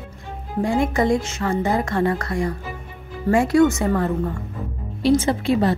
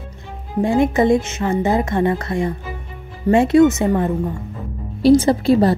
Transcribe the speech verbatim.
मैंने कल एक शानदार खाना खाया, मैं क्यों उसे मारूंगा। इन सब की बात